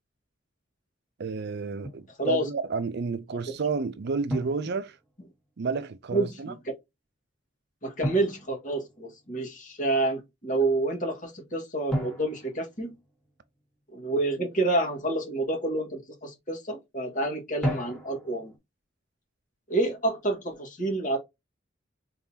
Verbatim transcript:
آه، بتاع خلاص. ده عن إن القرصان جولدي روجر ملك بص، ما القراصنة. تك- ما تكملش، خلاص خلاص، مش آه، لو انت لخصت القصه الموضوع مش هيكفي، وغير كده هنخلص الموضوع كله وانت بتلخص القصه. فتعال نتكلم عن ارك واحد. ايه اكتر تفاصيل